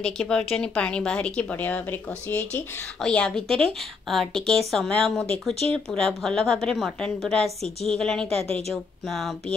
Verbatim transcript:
देखि पाउछनी पानी बाहर की बढ़िया भाव में कषि होइछि और या भितर टिके समय मु देखुछि पूरा भल भाव में मटन पूरा सिझी गलानी ता देरे जो